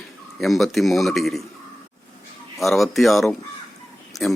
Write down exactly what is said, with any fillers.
എൺപത്തി മൂന്ന് ഡിഗ്രി, അറുപത്തി ആറും